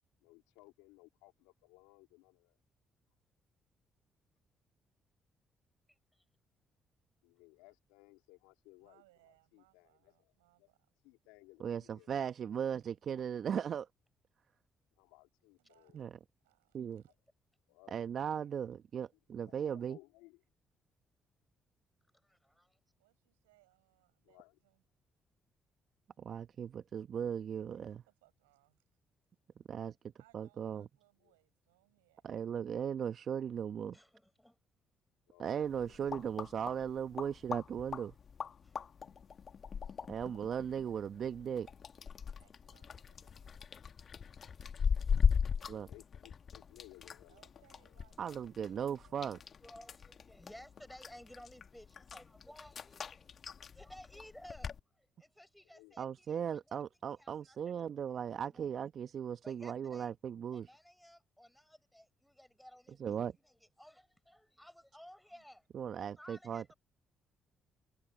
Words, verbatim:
No choking, no coughing up the lungs, or none of that. You mean S thing, say my shit right. My bad, T my thing. That's a, that's a T thing. Is Wear some fashion buzz to kill it up. I'm about T thing. Yeah. And now the yeah, the baby. What you say, uh, why I can't put this bug here? Let's get the fuck on. Hey, look, ain't no shorty no more. Ain't no shorty no more, so all that little boy shit out the window. Hey, I'm a little nigga with a big dick. Look. I don't get no fuck. Yesterday ain't get on this bitch. Today either. I'm saying, I'm, I'm, I'm saying though, like I can't, I can't see what's thinking. Why you want like fake bullshit? You said what? You want to act fake hard?